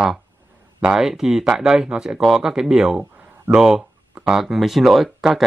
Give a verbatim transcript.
vào. Đấy, thì tại đây nó sẽ có các cái biểu đồ, à, mình xin lỗi, các cái